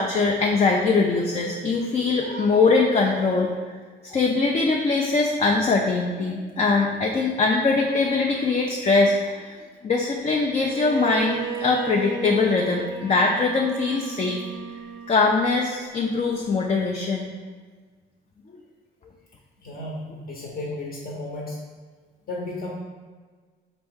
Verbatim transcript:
structure, anxiety reduces. You feel more in control. Stability replaces uncertainty, and I think unpredictability creates stress. Discipline gives your mind a predictable rhythm. That rhythm feels safe. Calmness improves motivation. Yeah, discipline builds the moments that become